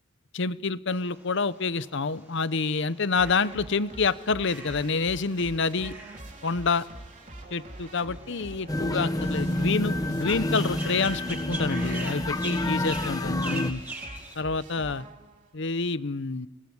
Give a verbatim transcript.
చెమికీల పెన్నులు కూడా ఉపయోగిస్తాం. అది అంటే నా దాంట్లో చెంకీ అక్కర్లేదు కదా! నేనేసింది నది, కొండ, చెట్టు కాబట్టి ఎక్కువగా అక్కర్లేదు. గ్రీను గ్రీన్ కలర్ క్రేయాన్స్ పెట్టుకుంటానండి. అవి పెట్టి గీసేస్తూ ఉంటాను. తర్వాత ఇది హ్మ్.